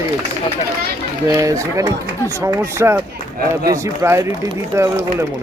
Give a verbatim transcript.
সেখানে কি কি সমস্যা বেশি প্রায়োরিটি দিতে হবে বলে মনে